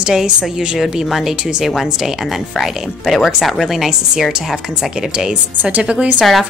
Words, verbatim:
Day, so usually it would be Monday, Tuesday, Wednesday, and then Friday. But it works out really nice this year to have consecutive days. So typically you start off